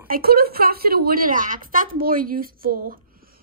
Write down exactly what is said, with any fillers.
I could have crafted a wooden axe. That's more useful.